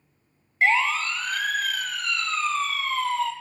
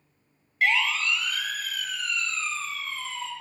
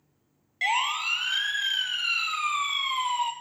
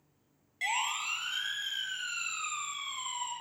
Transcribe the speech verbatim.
(no speech)